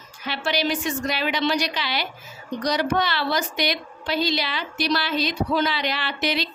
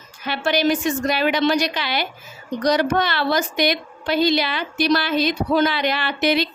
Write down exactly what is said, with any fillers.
हायपरेमेसिस ग्रॅव्हिडम म्हणजे काय? गर्भ अवस्थेत पहिल्या तिमाहीत होणाऱ्या अतिरिक्त